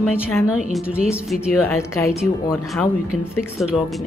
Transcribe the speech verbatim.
My channel. In today's video I'll guide you on how you can fix the login